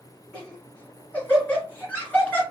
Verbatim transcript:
(no speech)